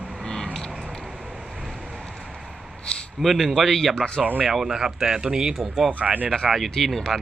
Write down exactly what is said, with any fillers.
มือหนึ่งก็จะเหยียบหลักสองแล้วนะครับแต่ตัวนี้ผมก็ขายในราคาอยู่ที่ หนึ่งพัน